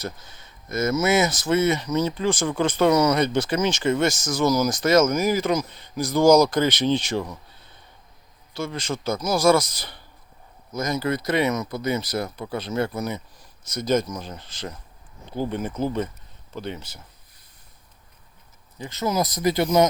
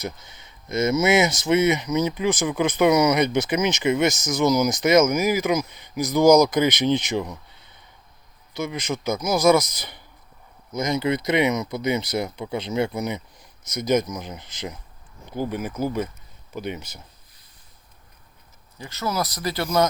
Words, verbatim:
Ми свої міні-плюси використовуємо геть без камінчика, і весь сезон вони стояли, ні вітром не здувало криші, нічого. Тобі що так. Ну, зараз легенько відкриємо, подивимося, покажемо, як вони сидять, може ще. Клуби, не клуби, подивимося. Якщо у нас сидить одна